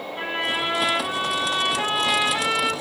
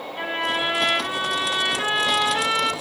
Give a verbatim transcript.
(no speech)